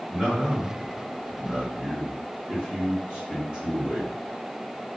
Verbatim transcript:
Not us, not you, if you speak truly.